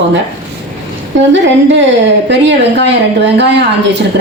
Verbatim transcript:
இது வந்து ரெண்டு பெரிய வெங்காயம் ரெண்டு வெங்காயம் ஆஞ்சி வச்சுருக்கிறேன்.